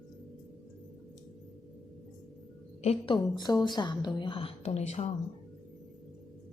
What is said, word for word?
x ตรงโซ่สามตรงนี้ค่ะตรงในช่อง